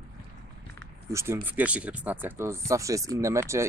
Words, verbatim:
już tym w pierwszych reprezentacjach. To zawsze jest inne mecze